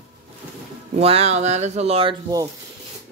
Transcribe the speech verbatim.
Wow, that is a large wolf.